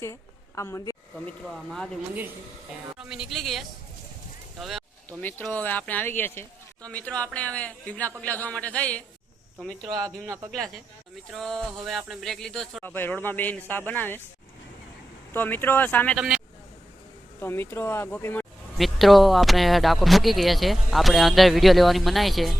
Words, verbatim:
છે આ મંદિર. તો મિત્રો આ મહાદેવ મંદિર છે. અમે નીકળી ગયા તો હવે તો મિત્રો હવે આપણે આવી ગયા છે. તો મિત્રો આપણે હવે ભીમના પગલા જોવા માટે જઈએ. તો મિત્રો આ ભીમના પગલા છે. તો મિત્રો હવે આપણે બ્રેક લીધો છે. ભાઈ રોડમાં બેહીને ચા બનાવે. તો મિત્રો સામે તમને તો મિત્રો આ ગોપી મિત્રો આપણે ડાકોર મૂકી ગયા છે. આપણે અંદર વિડીયો લેવાની મનાઈ છે.